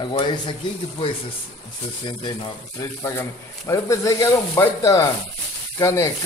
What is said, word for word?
Agora esse aqui que foi sessenta e nove, três pagamentos. Mas eu pensei que era um baita canecão.